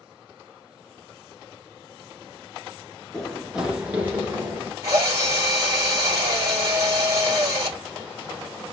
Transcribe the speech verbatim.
(no speech)